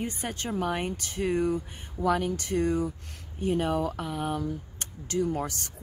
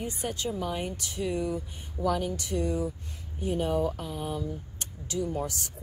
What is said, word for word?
You set your mind to wanting to, you know, um, do more squats.